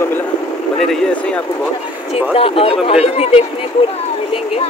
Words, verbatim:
मिला, बने रहिए ऐसे ही, आपको बहुत चीता और भालू भी देखने को मिलेंगे।